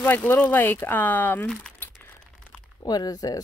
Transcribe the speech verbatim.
like little like um what is this?